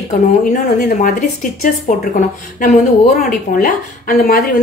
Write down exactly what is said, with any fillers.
இருக்கணும். இன்னொன்று வந்து இந்த மாதிரி ஸ்டிச்சஸ் போட்டிருக்கணும். நம்ம வந்து ஓரம் அடிப்போம்ல அந்த மாதிரி வந்து